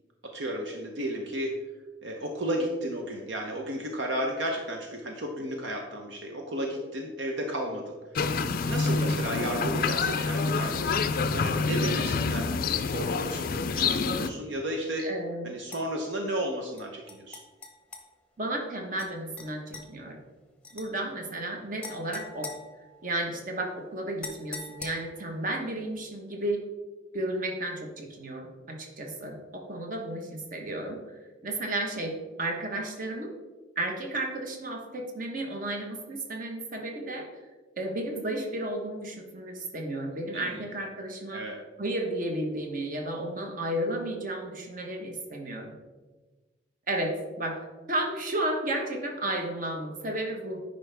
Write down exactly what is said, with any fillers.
Atıyorum şimdi diyelim ki, eee, okula gittin o gün. Yani o günkü kararın gerçekten çünkü, hani, çok günlük hayattan bir şey. Okula gittin, evde kalmadın. Nasıl mesela yardım edersin kendine? Eee, ne düşüncesinden kovalıyorsun, böyle çekiniyorsun ya da, işte, Eee, hani, sonrasında ne olmasından çekiniyorsun? Bana tembel demesinden çekiniyorum. Burada mesela net olarak o. Yani, işte, "Bak okula da gitmiyorsun." Yani tembel biriymişim gibi görülmekten çok çekiniyorum açıkçası. O konuda bunu hissediyorum. Mesela şey, arkadaşlarımın erkek arkadaşımı affetmemi onaylamasını istememin sebebi de, eee, benim zayıf biri olduğumu düşünsünler istemiyorum. Benim erkek Hımm. arkadaşıma Evet. hayır diyebildiğimi ya da ondan ayrılamayacağımı düşünmelerini istemiyorum. Evet, bak tam şu an gerçekten aydınlandım. Sebebi bu.